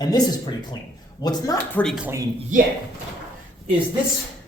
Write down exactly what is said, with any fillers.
and this is pretty clean. What's not pretty clean yet is this